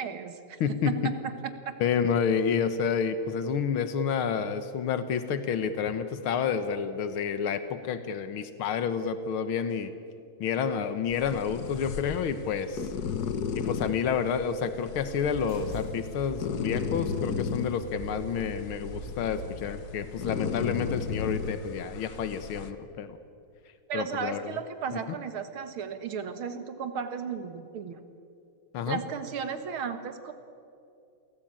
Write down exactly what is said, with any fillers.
es. Sí, no, y, y, o sea, y, pues es un, es una, es un artista que literalmente estaba desde, el- desde la época que de mis padres, o sea, todavía ni, ni eran, a- ni eran adultos, yo creo, y pues, y pues a mí la verdad, o sea, creo que así de los artistas viejos, creo que son de los que más me, me gusta escuchar, que pues lamentablemente el señor ahorita pues ya, ya falleció, ¿no? Pero, Pero pero pues la ¿sabes qué es lo verdad. que pasa con Ujú. esas canciones? Y yo no sé si tú compartes mi misma opinión. Las Ajá. canciones de antes